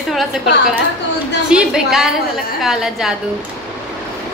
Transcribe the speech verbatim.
थोड़ा सा कुरकुरा छी बेकार है, लगता काला जादू।